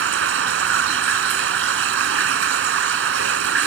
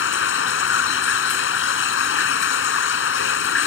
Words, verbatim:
(no speech)